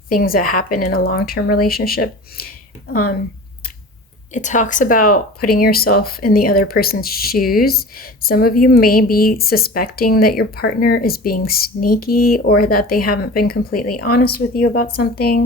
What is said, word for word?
things that happen in a long-term relationship. Um, it talks about putting yourself in the other person's shoes. Some of you may be suspecting that your partner is being sneaky or that they haven't been completely honest with you about something.